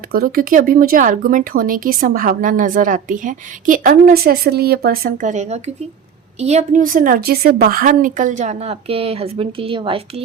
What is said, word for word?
करो, क्योंकि अभी मुझे आर्गुमेंट होने की संभावना नज़र आती है कि अननेसेसरली ये पर्सन करेगा, क्योंकि ये अपनी उस एनर्जी से बाहर निकल जाना आपके हस्बैंड के लिए, वाइफ के लिए